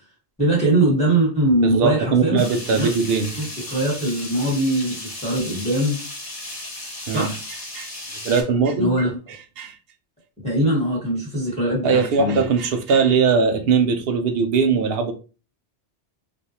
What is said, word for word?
بيبقى كأنه قدام بالظبط، موبايل كأنك حرفيا، لعبة فيديو نفس جيم. ذكريات الماضي بتستعرض قدامه. مم. صح؟ ذكريات الماضي. هو ده تقريبا، اه كان بيشوف الذكريات أيوة، في بتاعت واحدة ال... كنت شفتها اللي هي اتنين بيدخلوا فيديو جيم ويلعبوا